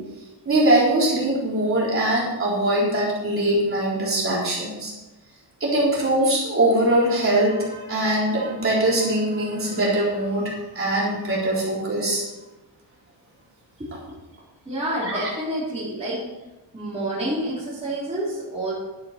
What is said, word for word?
We value sleep more and avoid that late night distractions. It improves overall health, and better sleep means better mood and better focus. Yeah, definitely. Like morning exercises